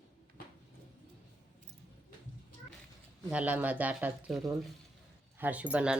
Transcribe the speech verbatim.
झाला माझा आटा चुरून हर्ष बनाना